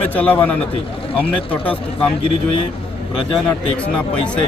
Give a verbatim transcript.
ચલાવવાના નથી. અમને તટસ્થ કામગીરી જોઈએ. પ્રજાના ટેક્સના પૈસે